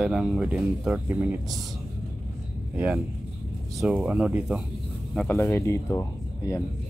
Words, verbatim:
lang within thirty minutes. Ayan. So ano dito nakalagay dito, ayan,